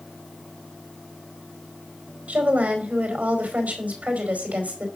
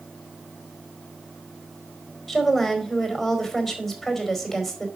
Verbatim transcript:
Chauvelin, who had all the Frenchman's prejudice against the